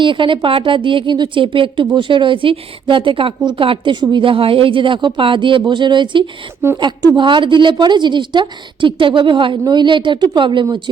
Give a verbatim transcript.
এখানে পাটা দিয়ে কিন্তু চেপে একটু বসে রয়েছি যাতে কাকুর কাটতে সুবিধা হয়। এই যে দেখো পা দিয়ে বসে রয়েছি, একটু ভার দিলে পরে জিনিসটা ঠিকঠাকভাবে হয়, নইলে এটা একটু প্রবলেম হচ্ছে।